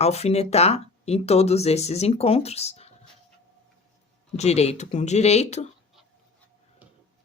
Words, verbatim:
alfinetar em todos esses encontros, direito com direito.